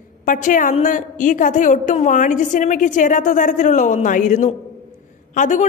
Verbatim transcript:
പക്ഷേ അന്ന് ഈ കഥയൊട്ടും വാണിജ്യ സിനിമയ്ക്ക് ചേരാത്ത തരത്തിലുള്ള ഒന്നായിരുന്നു. അതുകൊണ്ട്